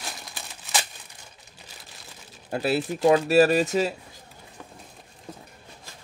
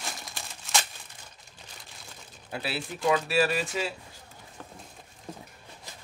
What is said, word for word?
একটা AC cord দেওয়া রয়েছে।